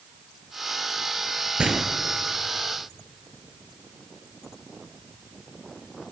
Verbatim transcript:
(no speech)